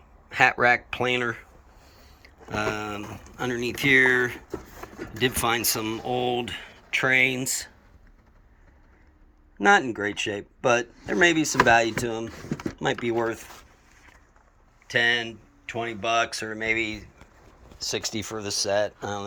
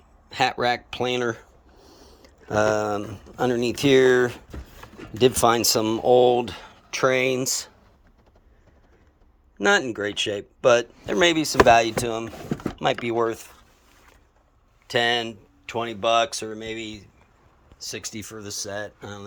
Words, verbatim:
hat rack planer. Um, underneath here, did find some old trains. Not in great shape, but there may be some value to them. Might be worth ten, twenty bucks, or maybe sixty for the set. I don't know.